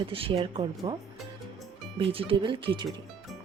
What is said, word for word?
সাথে শেয়ার করব ভেজিটেবল খিচুড়ি।